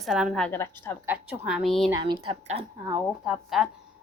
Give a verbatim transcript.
ሰላም ለሀገራችሁ ታብቃችሁ። አሜን አሜን። ታብቃን። አዎ ታብቃን።